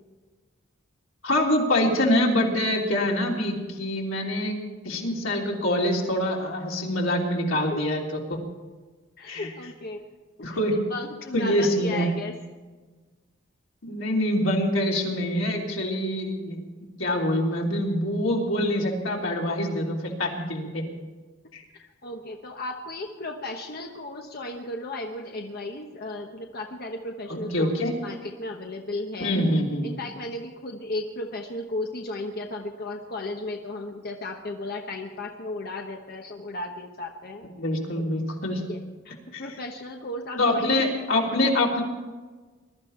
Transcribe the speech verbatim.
हाँ, वो पाइथन है, बट क्या है ना अभी कि मैंने तीन साल का कॉलेज थोड़ा हंसी मजाक में निकाल दिया है, तो ओके। तो, बंक तो ये ज्यादा सीन किया है। है गेस। नहीं नहीं, बंक का इशू नहीं है एक्चुअली। क्या बोलूं मैं अभी, वो बोल नहीं सकता, आप एडवाइस दे दो फिलहाल के लिए। ओके, तो आपको एक प्रोफेशनल कोर्स ज्वाइन कर लो, आई वुड एडवाइज। मतलब काफी सारे professional okay okay. Courses market में अवेलेबल है। हम्म हम्म हम्म। इनफैक्ट मैंने भी खुद एक प्रोफेशनल कोर्स ही ज्वाइन किया था, बिकॉज कॉलेज में तो हम, जैसे आपने बोला, टाइम पास में उड़ा देते हैं, तो उड़ा दिए जाते हैं। बिल्कुल बिल्कुल। यस, तो प्रोफेशनल कोर्स आप तो ज्वाइन आपने कर सकते हैं। आपने आप